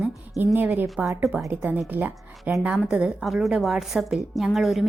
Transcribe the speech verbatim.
ഇന്നേ വരെ പാട്ട് പാടി തന്നിട്ടില്ല. രണ്ടാമത്തത്, അവളുടെ വാട്സപ്പിൽ ഞങ്ങൾ ഒരുമിച്ച്